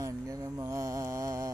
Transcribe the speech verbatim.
Yan ang mga